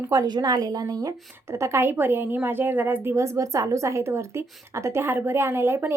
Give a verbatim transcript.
कॉलेजून आलेला नाही आहे. तर आता काही पर्याय नाही, माझ्या जरा दिवसभर चालूच आहेत वरती. आता ते हरभरे आणायलाही पण